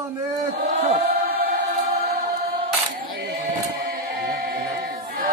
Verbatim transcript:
네.